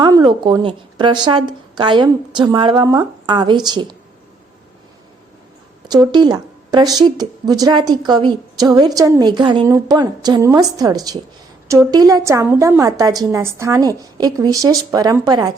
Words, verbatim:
તમામ લોકોને પ્રસાદ કાયમ જમાડવામાં આવે છે. ચોટીલા પ્રસિદ્ધ ગુજરાતી કવિ ઝવેરચંદ મેઘાણીનું પણ જન્મસ્થળ છે. ચોટીલા ચામુંડા માતાજીના સ્થાને એક વિશેષ પરંપરા